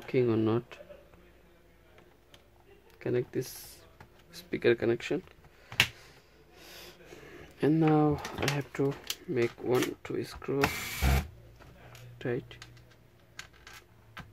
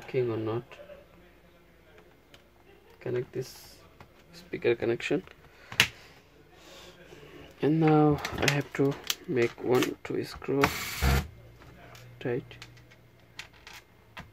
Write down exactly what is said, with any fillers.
working or not. Connect this speaker connection, and now I have to make one two screw tight.